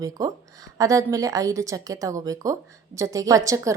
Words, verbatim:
ಬೇಕು. ಅದಾದಮೇಲೆ ಐದು ಚಕ್ಕೆ ತಗೋಬೇಕು, ಜೊತೆಗೆ ಪಚ್ಚ